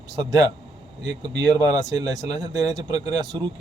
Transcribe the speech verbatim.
सध्या एक beer bar असेल लायसन्स असेल देण्याची प्रक्रिया सुरू